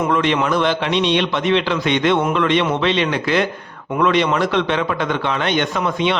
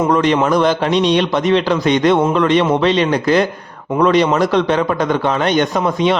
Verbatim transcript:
உங்களுடைய மனுவை கணினியில் பதிவேற்றம் செய்து உங்களுடைய மொபைல் எண்ணுக்கு உங்களுடைய மனுக்கள் பெறப்பட்டதற்கான எஸ்எம்எஸையும்